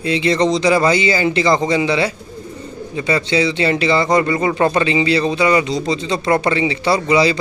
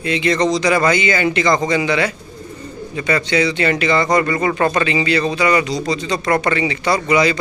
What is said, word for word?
एक ये कबूतर है भाई, ये एंटी आँखों के अंदर है, जो पेप्सी आई होती है एंटी आँख, और बिल्कुल प्रॉपर रिंग भी है कबूतर। अगर धूप होती तो प्रॉपर रिंग दिखता है और गुलाबी